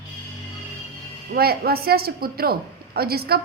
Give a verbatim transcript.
वैश्य पुत्रों और जिसका